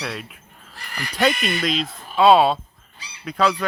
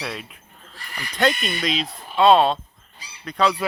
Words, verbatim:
page. I'm taking these off because